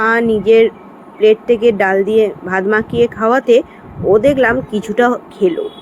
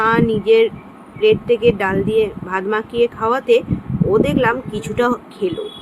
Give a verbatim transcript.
মা নিজের প্লেট থেকে ডাল দিয়ে ভাত মাখিয়ে খাওয়াতে ও দেখলাম কিছুটা খেলো।